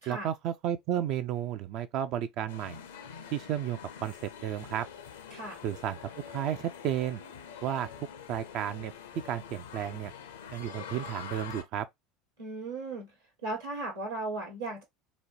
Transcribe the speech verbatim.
แล้วค่ะก็ค่อยๆเพิ่มเมนูหรือไม่ก็บริการใหม่ที่เชื่อมโยงกับคอนเซปต์เดิมครับค่ะสื่อสารกับลูกค้าให้ชัดเจนว่าทุกรายการเนี่ยที่การเปลี่ยนแปลงเนี่ยยังอยู่บนพื้นฐานเดิมอยู่ครับ อืมแล้วถ้าหากว่าเราอะอยาก